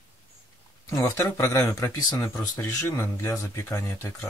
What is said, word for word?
Во второй программе прописаны просто режимы для запекания этой краски.